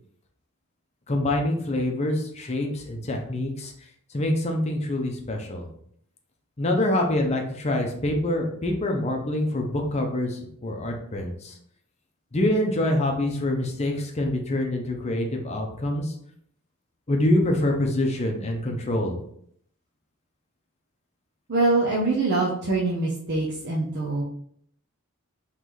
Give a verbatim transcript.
combining flavors, shapes, and techniques to make something truly special. Another hobby I'd like to try is paper paper marbling for book covers or art prints. Do you enjoy hobbies where mistakes can be turned into creative outcomes, or do you prefer precision and control? Well, I really love turning mistakes into